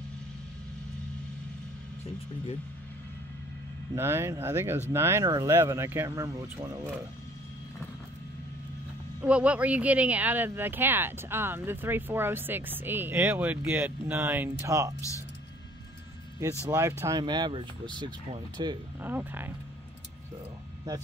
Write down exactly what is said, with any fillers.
Seems pretty good. Nine, I think it was nine or eleven. I can't remember which one it was. Well, what were you getting out of the cat, um, the three four oh six E? It would get nine tops. Its lifetime average was six point two. Okay. So